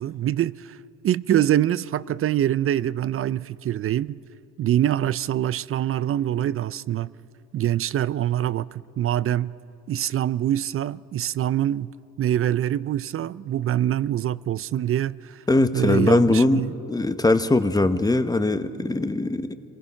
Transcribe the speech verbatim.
Bir de ilk gözleminiz hakikaten yerindeydi. Ben de aynı fikirdeyim. Dini araçsallaştıranlardan dolayı da aslında gençler onlara bakıp madem İslam buysa, İslam'ın meyveleri buysa bu benden uzak olsun diye Evet, e, yani ben bunun yaklaşmayı. e, tersi olacağım diye hani